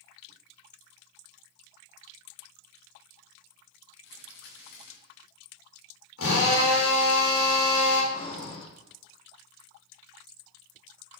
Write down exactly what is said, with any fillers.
(no speech)